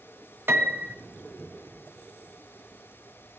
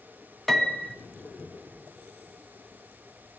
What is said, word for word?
(no speech)